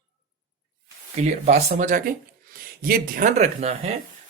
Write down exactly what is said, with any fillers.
Clear, बात समझ आ गई। ये ध्यान रखना है